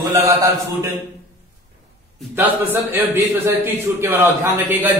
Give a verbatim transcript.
लगातार छूट दस प्रतिशत एवं बीस प्रतिशत की छूट के बराबर ध्यान रखिएगा।